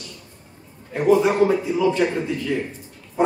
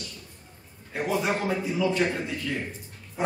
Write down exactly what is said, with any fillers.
Εγώ δέχομαι την όποια κριτική.